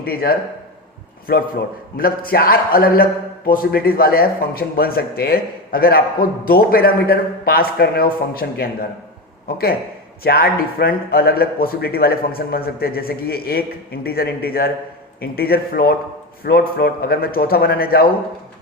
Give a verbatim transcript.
Integer, float float, मतलब चार अलग अलग पॉसिबिलिटीज वाले फंक्शन बन सकते हैं अगर आपको दो पैरामीटर पास करने हो फंक्शन के अंदर। ओके, चार डिफरेंट अलग अलग पॉसिबिलिटी वाले फंक्शन बन सकते हैं, जैसे कि ये एक integer integer, integer float, float float. अगर मैं चौथा बनाने जाऊँ